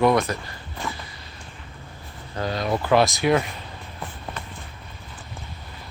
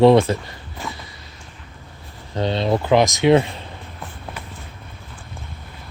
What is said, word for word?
Go with it. Uh, we'll cross here.